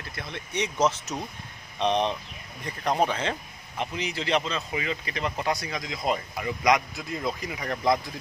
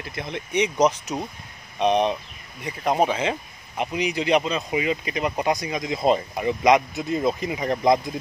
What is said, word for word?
তেতিয়াহ'লে এই গছটো বিশেষকৈ কামত আহে। আপুনি যদি আপোনাৰ শৰীৰত কেতিয়াবা কটা চিঙা যদি হয় আৰু ব্লাড যদি ৰখি নাথাকে, ব্লাড যদি